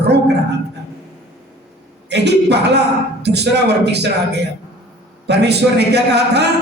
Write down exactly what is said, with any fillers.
रोक रहा था। यही पहला दूसरा और तीसरा गया। परमेश्वर ने क्या कहा था?